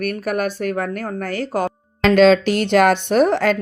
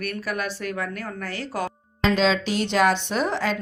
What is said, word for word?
Green colours ఇవన్నీ ఉన్నాయి. And tea jars and